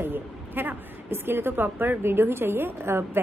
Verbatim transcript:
चाहिए, है ना। इसके लिए तो प्रॉपर वीडियो ही चाहिए।